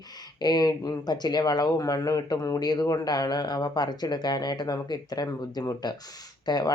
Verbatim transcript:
പച്ചില വളവും മണ്ണും ഇട്ട് മൂടിയത് കൊണ്ടാണ് അവ പറിച്ചെടുക്കാനായിട്ട് നമുക്ക് ഇത്രയും ബുദ്ധിമുട്ട്.